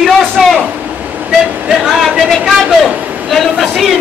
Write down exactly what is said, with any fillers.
mentiroso de, de, uh, dedicado la lunasin